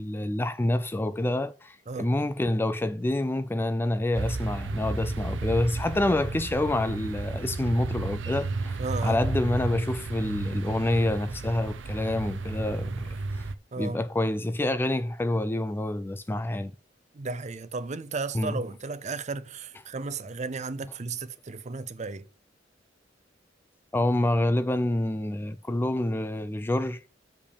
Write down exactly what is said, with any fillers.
اللحن نفسه أو كده، آه. ممكن لو شدّني ممكن إن أنا إيه أسمع يعني أقعد أسمع أو كده، بس حتى أنا ما باركّزش أوي مع ال اسم المطرب أو كده، آه، على آه. قد ما أنا باشوف ال الأغنية نفسها والكلام وكده بيبقى آه. كويس، في أغاني حلوة ليهم أوي باسمعها يعني. ده حقيقة. طب انت يا اسطى لو إمم. قلت لك اخر خمس اغاني عندك في لستة التليفون هتبقى ايه؟ هُم غالبًا كلّهم ل لجورج.